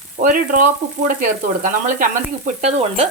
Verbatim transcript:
ഒരു ഡ്രോപ്പ് ഉപ്പ് കൂടെ ചേർത്ത് കൊടുക്കാം. നമ്മൾ ചമ്മന്തിക്ക് ഉപ്പ് ഇട്ടത് കൊണ്ട്